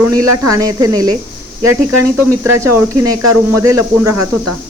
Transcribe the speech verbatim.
तरुणीला ठाणे येथे नेले। या ठिकाणी तो मित्राच्या ओळखीने एका रूममध्ये लपून राहत होता।